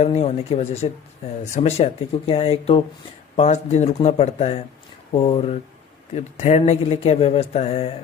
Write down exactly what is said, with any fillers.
नहीं होने की वजह से समस्या आती है, क्योंकि यहाँ एक तो पाँच दिन रुकना पड़ता है और ठहरने के लिए क्या व्यवस्था है,